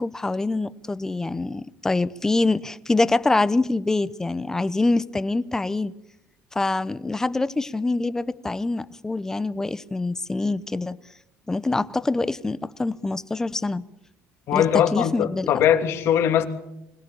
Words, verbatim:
كوب حوالين النقطة دي يعني. طيب في في دكاترة قاعدين في البيت يعني عايزين مستنيين تعيين، فلحد دلوقتي مش فاهمين ليه باب التعيين مقفول يعني، واقف من سنين كده. ده ممكن أعتقد واقف من أكتر من خمستاشر سنة. هو ده انت التكليف اصلا من ط- للأسف. طبيعه الشغل مثلا